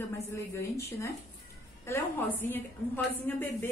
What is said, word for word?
mais elegante, né? Ela é um rosinha, um rosinha bebê.